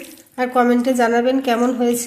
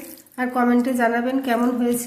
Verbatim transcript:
আর কমেন্টে জানাবেন কেমন হয়েছে।